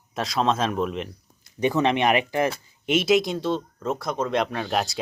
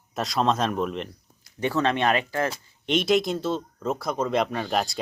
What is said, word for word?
তার সমাধান বলবেন। দেখুন আমি আরেকটা, এইটাই কিন্তু রক্ষা করবে আপনার গাছকে।